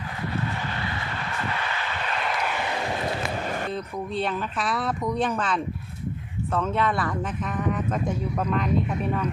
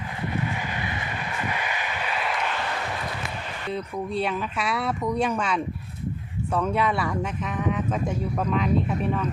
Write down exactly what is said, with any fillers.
คือภูเวียงนะคะภูเวียงบ้านสองย่าหลานนะคะก็จะอยู่ประมาณนี้ค่ะพี่น้อง